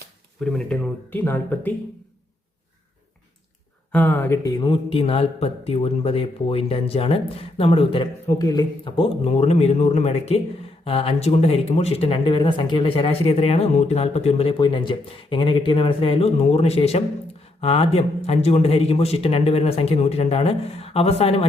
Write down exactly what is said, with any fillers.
ഒരു മിനിറ്റ്, നൂറ്റി നാൽപ്പത്തി ആ കിട്ടി നൂറ്റി നാൽപ്പത്തി ഒൻപത് പോയിൻറ്റ് അഞ്ചാണ് നമ്മുടെ ഉത്തരം. ഓക്കെ അല്ലേ? അപ്പോൾ നൂറിനും ഇരുന്നൂറിനും ഇടയ്ക്ക് അഞ്ച് കൊണ്ട് ഹരിക്കുമ്പോൾ ശിഷ്ടം രണ്ട് വരുന്ന സംഖ്യകളുടെ ശരാശരി എത്രയാണ്? നൂറ്റി നാൽപ്പത്തി ഒൻപത് പോയിൻറ്റ് അഞ്ച്. എങ്ങനെ കിട്ടിയെന്ന് മനസ്സിലായല്ലോ? നൂറിന് ശേഷം ആദ്യം അഞ്ച് കൊണ്ട് ഹരിക്കുമ്പോൾ ശിഷ്ടം രണ്ട് വരുന്ന സംഖ്യ നൂറ്റി രണ്ടാണ്. അവസാനം